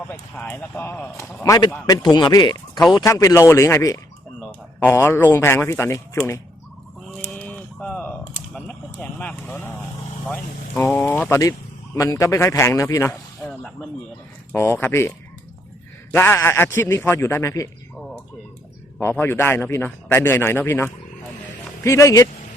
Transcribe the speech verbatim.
เขาไปขายแล้วก็ไม่เป็นเป็นถุงอ่ะพี่เขาช่างเป็นโลหรือไงพี่เป็นโลครับอ๋อโลแพงไหมพี่ตอนนี้ช่วงนี้ตรงนี้ก็มันไม่ค่อยแพงมากโลละร้อยหนึ่งอ๋อตอนนี้มันก็ไม่ค่อยแพงนะพี่เนาะเออหลักมันมีครับอ๋อครับพี่แล้วอาชีพนี้พออยู่ได้ไหมพี่โอเคอ๋อพออยู่ได้นะพี่เนาะแต่เหนื่อยหน่อยนะพี่เนาะพี่เรื่องอย่างนี้